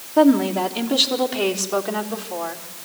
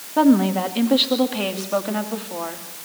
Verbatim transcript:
Suddenly that impish little page spoken of before,